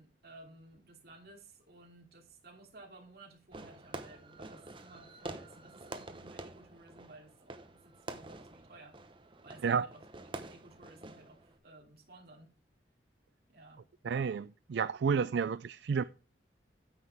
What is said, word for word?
ähm, des Landes und das, da musst du aber Monate vorher dich anmelden. Das ist immer voll ist. Und das ist auch für Ecotourism, weil das ist jetzt ziemlich teuer. Weil es ja noch Ecotourism halt auch ähm, sponsern. Ja. Okay. Ja, cool, das sind ja wirklich viele